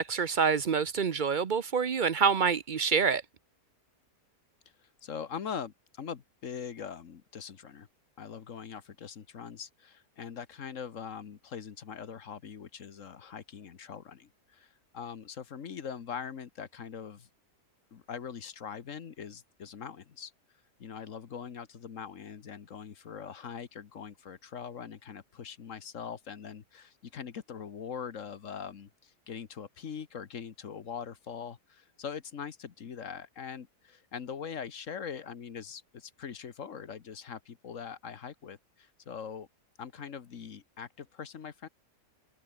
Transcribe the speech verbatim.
exercise most enjoyable for you, and how might you share it? So I'm a I'm a big um, distance runner. I love going out for distance runs, and that kind of um, plays into my other hobby, which is uh, hiking and trail running. Um, so for me, the environment that kind of I really strive in is is the mountains. You know, I love going out to the mountains and going for a hike or going for a trail run and kind of pushing myself, and then you kind of get the reward of um, getting to a peak or getting to a waterfall. So it's nice to do that, and and the way I share it, I mean, is it's pretty straightforward. I just have people that I hike with. So I'm kind of the active person in my friend.